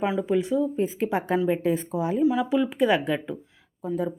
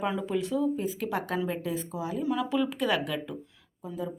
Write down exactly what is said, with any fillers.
చింతపండు పులుసు పిసికి పక్కన పెట్టేసుకోవాలి మన పులుపుకి తగ్గట్టు. కొందరు